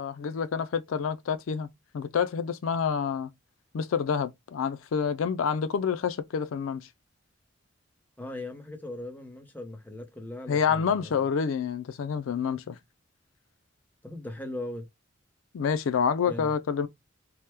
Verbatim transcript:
احجز لك انا في حته اللي انا كنت قاعد فيها. انا كنت قاعد في حته اسمها مستر دهب، عند في جنب عند كوبري الخشب كده في الممشى. اه، هي اهم حاجه تبقى قريبه من الممشى والمحلات كلها هي على علشان. الممشى اوريدي، يعني انت ساكن في الممشى. طب ده حلو اوي. ماشي لو عاجبك جامد. اكلم.